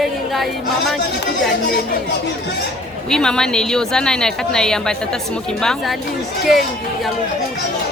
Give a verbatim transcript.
Oui, maman Nelly, Ozana ina kati na yamba tata Simo Kimbangu. Zali nkengi ya lubutu.